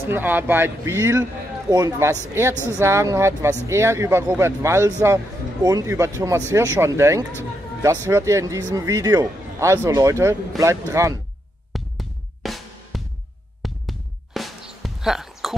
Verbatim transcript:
Arbeit Biel und was er zu sagen hat, was er über Robert Walser und über Thomas Hirschhorn denkt, das hört ihr in diesem Video. Also Leute, bleibt dran. Ha, cool.